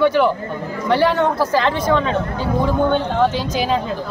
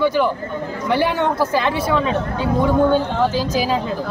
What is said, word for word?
మళ్ళీ అన్న ఒక సాడ్ విషయం అన్నాడు, ఈ మూడు మూవీలు తర్వాత ఏం చేయను అంటున్నాడు.